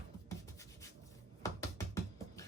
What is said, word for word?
(no speech)